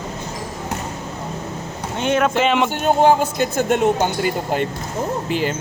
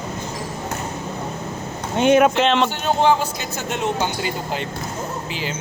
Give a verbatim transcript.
Ang hirap kaya mag... Gusto nyo kuha ko sketch sa Dalupang three to five p m